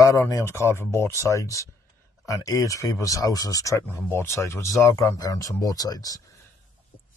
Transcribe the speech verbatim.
Bad old names called from both sides, and aged people's houses threatened from both sides, which is our grandparents from both sides.